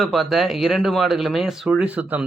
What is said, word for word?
பார்த்தா இரண்டு மாடுகளுமே சுழி சுத்தம்